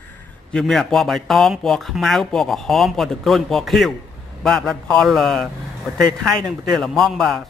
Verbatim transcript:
dương miệng qua bài tong qua máu qua cả hóm qua từ cồn qua khiêu ba lần Paulประเทศไทยนึงประเทศละมองบ่า